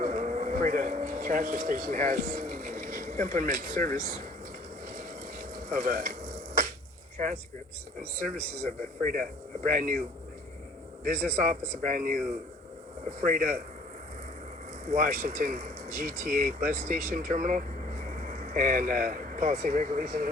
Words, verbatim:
where the transfer station has implemented service of uh, transcripts and services of Freda, a brand new business office, a brand new Freda Washington G T A bus station terminal, and uh, policy regulation